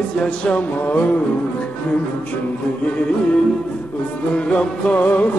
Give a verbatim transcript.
Yaşamak mümkün değil, ızdırapta